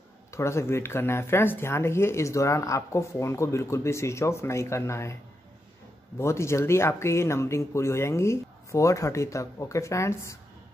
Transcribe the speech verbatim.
थोड़ा सा वेट करना है। फ्रेंड्स ध्यान रखिए इस दौरान आपको फ़ोन को बिल्कुल भी स्विच ऑफ नहीं करना है। बहुत ही जल्दी आपके ये नंबरिंग पूरी हो जाएंगी फोर थर्टी तक। Okay friends.